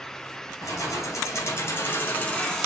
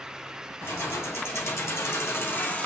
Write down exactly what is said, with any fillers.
(no speech)